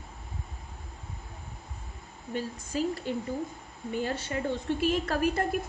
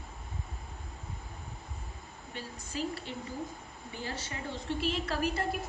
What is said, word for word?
will sink into mere shadows, क्योंकि ये कविता की